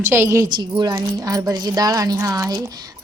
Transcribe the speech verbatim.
चाय घ्यायची, गुळ आणि हरभऱ्याची डाळ. आणि हा आहे